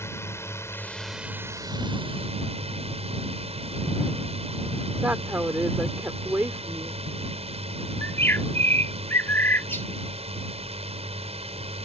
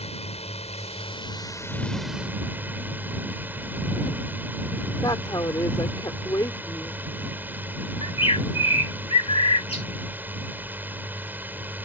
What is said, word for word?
That's how it is. I've kept away from you.